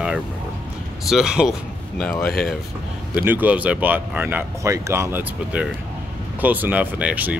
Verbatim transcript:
I remember. So now I have the new gloves I bought are not quite gauntlets, but they're close enough and they actually